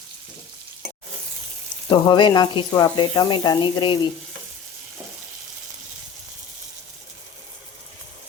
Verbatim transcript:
તો હવે નાખીશું આપણે ટમેટાની ગ્રેવી.